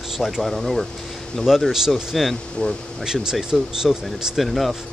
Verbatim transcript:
slides right on over. And the leather is so thin, or I shouldn't say so, so thin, it's thin enough